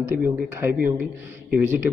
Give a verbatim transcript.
भी होंगे, खाए भी होंगे। ये वेजिटेबल